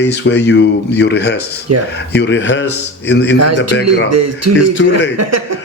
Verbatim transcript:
Place where you you rehearse. Yeah. You rehearse in in, in the background. Too late, too it's late. too late.